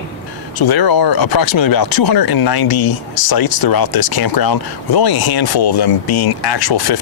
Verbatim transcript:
So there are approximately about two hundred ninety sites throughout this campground, with only a handful of them being actual fifty